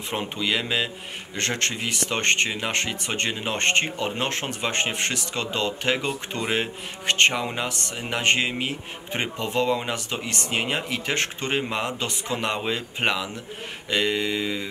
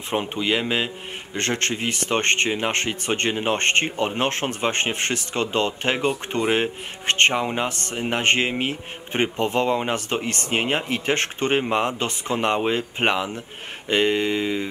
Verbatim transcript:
konfrontujemy rzeczywistość naszej codzienności, odnosząc właśnie wszystko do tego, który chciał nas na ziemi, który powołał nas do istnienia i też który ma doskonały plan yy,